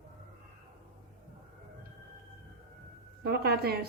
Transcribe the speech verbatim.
laba qaata ayaan